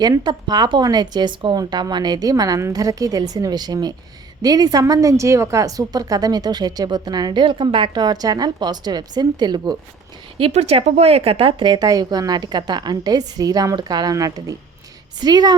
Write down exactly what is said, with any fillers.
ఎంత పాపం అనేది చేసుకో ఉంటాము అనేది మనందరికీ తెలిసిన విషయమే. దీనికి సంబంధించి ఒక సూపర్ కథ మీతో share చేయబోతున్నానండి. Welcome back to our channel positive webs in Telugu. ఇప్పుడు చెప్పబోయే కథ త్రేతాయుగం నాటి కథ, అంటే శ్రీరాముడి కాలం నాటిది. శ్రీరాము